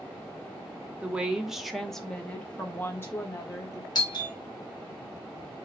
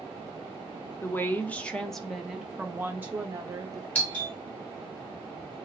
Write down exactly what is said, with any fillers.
The waves transmitted from one to another